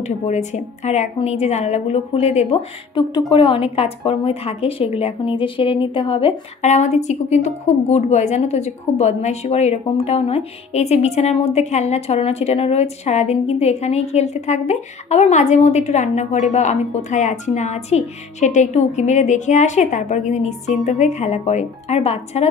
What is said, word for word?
উঠে পড়েছে। আর এখন এই যে জানালাগুলো খুলে দেব, টুকটুক করে অনেক কাজকর্মই থাকে, সেগুলো এখন এই যে সেরে নিতে হবে। আর আমাদের চিকু কিন্তু খুব গুড বয়, জানো তো, যে খুব বদমাইশি করে এরকমটাও নয়। এই যে বিছানার মধ্যে খেলনা ছড়ানো ছিটানো রয়েছে, সারাদিন কিন্তু এখানেই খেলতে থাকবে। আবার মাঝে মধ্যে একটু রান্নাঘরে বা আমি কোথায় আছি না আছি সেটা একটু উঁকি মেরে দেখে আসে, তারপর কিন্তু নিশ্চিন্ত হয়ে খেলা করে। আর বাচ্চারা